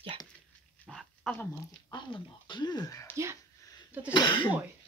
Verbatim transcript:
Ja, maar allemaal, allemaal kleur. Ja, dat is wel mooi.